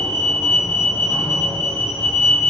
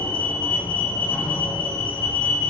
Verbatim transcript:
(no speech)